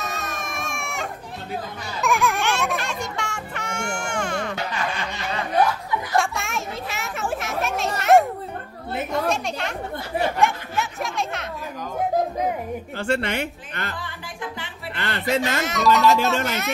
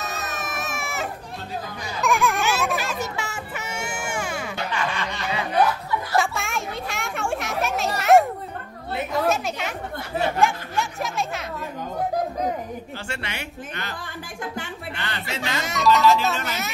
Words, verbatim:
ห้าสิบบาทค่ะต่อไปวิทาค่ะวิทาเส้นไหนคะเอาเส้นไหนคะเลือกเลือกเชือกเลยค่ะเอาเส้นไหนอ่าเส้นนั้นเดี๋ยวเดี๋ยวไหน